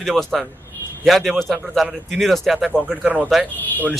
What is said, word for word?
देवस्थान ह्या देवस्थानाकडे जाणारे तिन्ही रस्ते आता कॉन्क्रीटीकरण होत आहे.